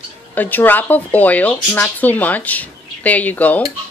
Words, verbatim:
a drop of oil, not too much. There you go.